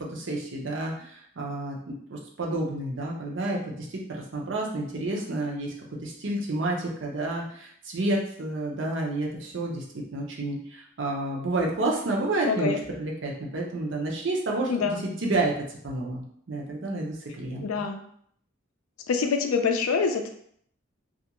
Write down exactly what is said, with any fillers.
фотосессий, да, а, просто подобные, да, когда это действительно разнообразно, интересно, есть какой-то стиль, тематика, да, цвет, э, да, и это все действительно очень а, бывает классно, а бывает не очень Окей. привлекательно. Поэтому, да, начни с того, что Да, действительно тебя это цепануло. Да, и тогда найдутся клиенты. да. Спасибо тебе большое за